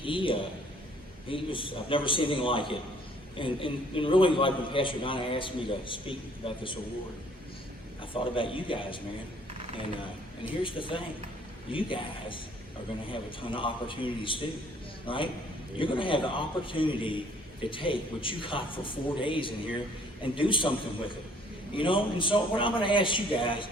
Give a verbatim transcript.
He, uh, he was, I've never seen anything like it. And, and, and really, like when Pastor Donna asked me to speak about this award, I thought about you guys, man. And, uh, and here's the thing. You guys are going to have a ton of opportunities too, right? You're going to have the opportunity to take what you got for four days in here and do something with it. You know, and so what I'm going to ask you guys